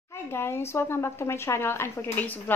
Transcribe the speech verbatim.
Hi guys, welcome back to my channel, and for today's vlog